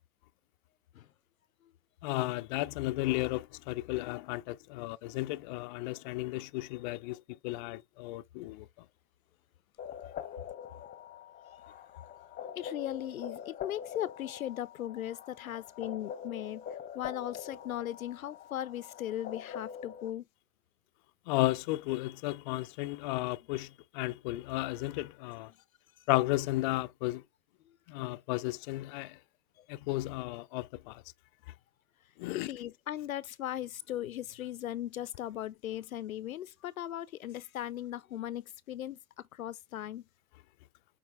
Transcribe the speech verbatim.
Uh, that's another layer of historical uh, context, uh, isn't it? Uh, understanding the social barriers people had uh, to overcome. It really is. It makes you appreciate the progress that has been made while also acknowledging how far we still we have to go. Uh, so true. It's a constant uh, push and pull, uh, isn't it? Uh, progress and the pers- uh, persistent uh, echoes uh, of the past. It is, and that's why histo- history isn't just about dates and events, but about understanding the human experience across time.